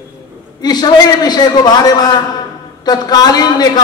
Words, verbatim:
यी सबै विषयको बारेमा तत्कालीन नेकपा